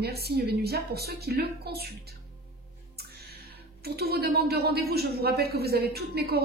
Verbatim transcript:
signe vénusien pour ceux qui le consultent. Pour toutes vos demandes de rendez-vous, je vous rappelle que vous avez toutes mes coordonnées